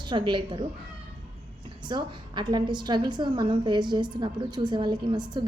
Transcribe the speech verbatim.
Struggle అవుతారు. So అట్లాంటి struggles మనం ఫేస్ చేస్తున్నప్పుడు చూసే వాళ్ళకి మస్తు